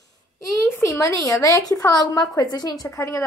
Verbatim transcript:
Enfim, maninha, vem aqui falar alguma coisa, gente. A carinha da